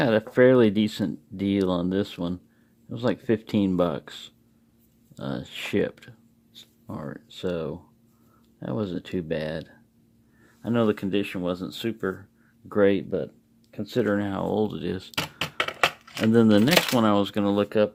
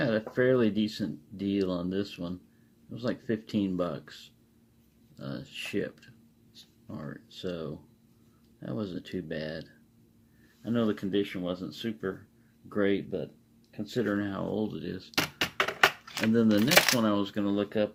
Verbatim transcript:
Had a fairly decent deal on this one. It was like fifteen bucks uh, shipped. Alright, so that wasn't too bad. I know the condition wasn't super great, but considering how old it is. And then the next one I was going to look up